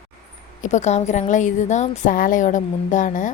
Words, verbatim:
இப்போ காமிக்கிறாங்களா, இதுதான் சேலையோட முந்தானை.